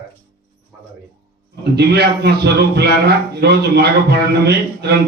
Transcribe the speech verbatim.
దివ్యాత్మ స్వరూపులారా, ఈరోజు మాఘ పౌర్ణమి.